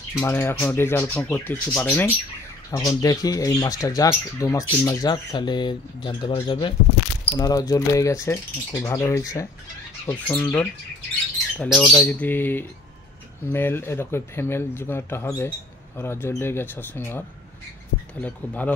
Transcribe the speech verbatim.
মানে এখনও রেজাল্ট কোনো করতে কিছু পারেনি। এখন দেখি এই মাসটা যাক, দু মাস তিন মাস যাক, তাহলে জানতে পারা যাবে। ওনারাও জল হয়ে গেছে, খুব ভালো হয়েছে, খুব সুন্দর। তাহলে ওটা যদি মেল এরকম ফিমেল যে কোনো একটা হবে, ওরা জল হয়ে গেছে ওর সঙ্গে, তাহলে খুব ভালো।